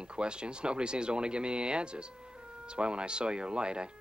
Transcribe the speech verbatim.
questions. Nobody seems to want to give me any answers. That's why when I saw your light, I